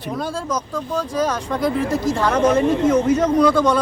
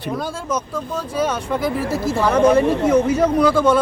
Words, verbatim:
ওনাদের বক্তব্য যে আশফাকের বিরুদ্ধে কি ধারা বলেননি, কি অভিযোগ মূলত বলা